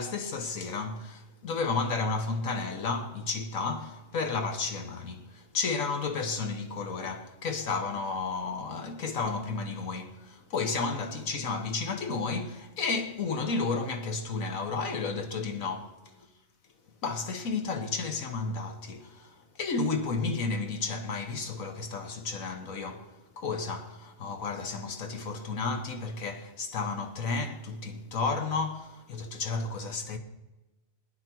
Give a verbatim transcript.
La stessa sera dovevamo andare a una fontanella in città per lavarci le mani. C'erano due persone di colore che stavano, che stavano prima di noi. Poi siamo andati, ci siamo avvicinati noi e uno di loro mi ha chiesto un euro e io gli ho detto di no. Basta, è finita lì, ce ne siamo andati. E lui poi mi viene e mi dice: ma hai visto quello che stava succedendo? Io: cosa? Oh, guarda, siamo stati fortunati perché stavano tre tutti intorno. Io ho detto: c'era cosa stai